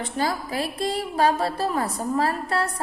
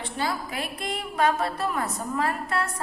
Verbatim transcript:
પ્રશ્ન કઈ કઈ બાબતોમાં સમાનતા